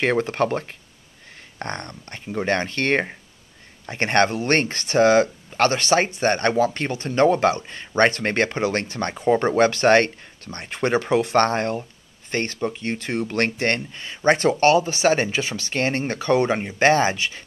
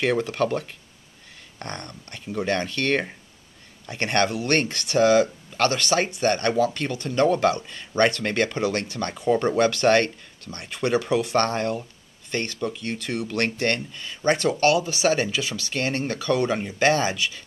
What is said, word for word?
share with the public. Um, I can go down here. I can have links to other sites that I want people to know about, right? So maybe I put a link to my corporate website, to my Twitter profile, Facebook, YouTube, LinkedIn, right? So all of a sudden, just from scanning the code on your badge,